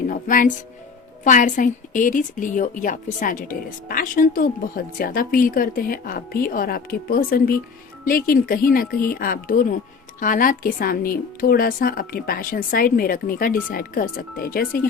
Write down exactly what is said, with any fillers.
Of vents, fire sign Aries, लियो या फिर Sagittarius. Passion तो बहुत ज्यादा फील करते हैं आप भी और आपके पर्सन भी, लेकिन कहीं ना कहीं आप दोनों हालात के सामने थोड़ा सा अपने पैशन साइड में रखने का डिसाइड कर सकते हैं। जैसे